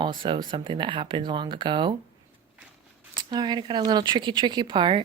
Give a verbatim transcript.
also something that happened long ago. All right, I got a little tricky, tricky part.